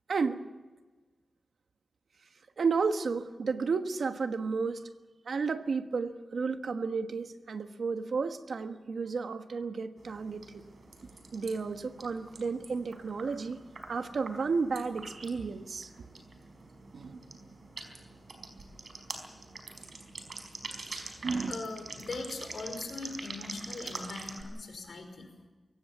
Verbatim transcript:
And and also the groups suffer the most. Elder people, rural communities, and the, for the first time user often get targeted. They are also confident in technology after one bad experience. Uh, there's also an emotional impact on society.